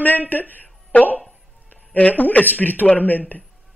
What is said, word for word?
mente ou, euh, ou spirituellement.